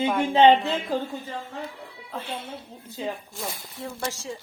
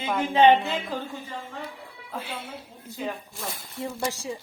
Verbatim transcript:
İyi günlerde karı kocanla, kocanla bu şey yap, kullan. Yılbaşı